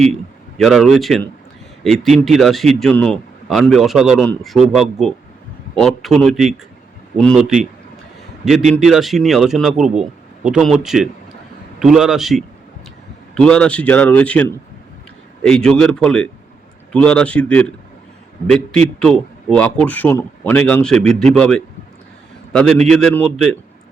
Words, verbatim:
যারা রয়েছেন এই তিনটি রাশির জন্য আনবে অসাধারণ সৌভাগ্য, অর্থনৈতিক উন্নতি। যে তিনটি রাশি নিয়ে আলোচনা করব, প্রথম হচ্ছে তুলা রাশি। তুলা রাশি যারা রয়েছেন এই যোগের ফলে তুলা রাশিদের ব্যক্তিত্ব ও আকর্ষণ অনেকাংশে বৃদ্ধি পাবে। তাদের নিজেদের মধ্যে